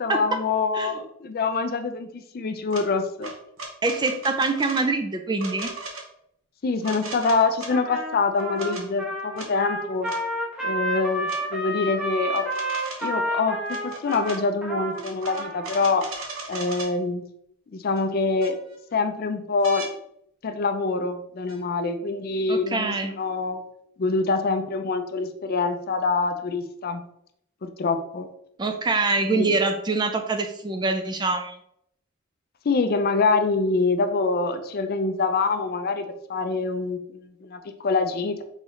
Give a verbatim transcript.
stavamo, abbiamo mangiato tantissimi churros. E sei stata anche a Madrid, quindi? Sì, sono stata, ci sono passata a Madrid per poco tempo. Eh, devo dire che ho, io ho per fortuna viaggiato molto nella vita, però ehm, diciamo che sempre un po' per lavoro, bene o male, quindi Ok. mi sono goduta sempre molto l'esperienza da turista, purtroppo. Ok, quindi era più una toccata e fuga, diciamo. Sì, che magari dopo ci organizzavamo magari per fare un- una piccola gita.